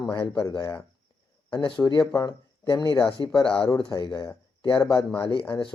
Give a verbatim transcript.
મહેલ પર ગયા અને સૂર્ય પણ તેમની રાશિ પર આરૂઢ થઈ ગયા. ત્યારબાદ માલી અને